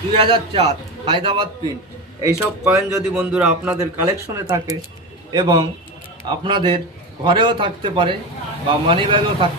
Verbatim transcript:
দুই হাজার চার হায়দ্রাবাদ প্রিন্ট এইসব কয়েন যদি বন্ধুরা আপনাদের কালেকশনে থাকে এবং আপনাদের ঘরেও থাকতে পারে বা মানি ব্যাগেও থাকতে